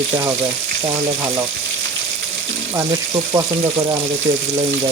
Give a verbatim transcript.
দিতে হবে, তাহলে ভালো। মানুষ খুব পছন্দ করে আমাদের পেজগুলো এনজয়